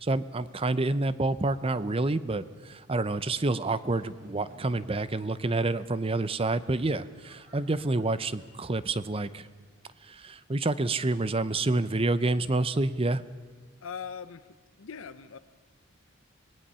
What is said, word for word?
So I'm I'm kind of in that ballpark, not really, but I don't know. It just feels awkward coming back and looking at it from the other side. But yeah, I've definitely watched some clips of like. Are you talking streamers? I'm assuming video games mostly. Yeah.